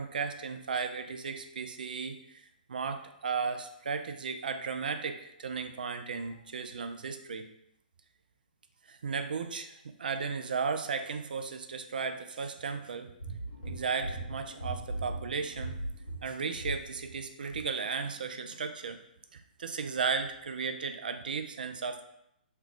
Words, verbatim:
Cast in five eighty-six B C E marked a strategic, a dramatic turning point in Jerusalem's history. Nebuchadnezzar's second forces destroyed the first temple, exiled much of the population, and reshaped the city's political and social structure. This exile created a deep sense of